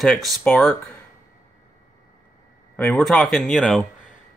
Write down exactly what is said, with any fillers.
Tech Spark. I mean, we're talking, you know,